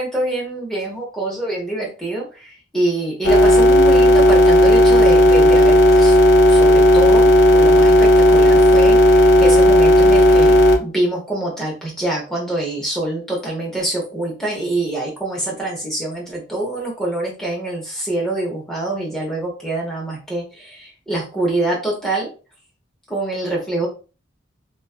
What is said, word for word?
Momento bien, bien jocoso, bien divertido y, y la pasamos muy lindo partiendo del hecho de, de, de haber, pues, sobre todo, lo más espectacular fue ese momento en el que vimos como tal, pues ya cuando el sol totalmente se oculta y hay como esa transición entre todos los colores que hay en el cielo dibujados y ya luego queda nada más que la oscuridad total con el reflejo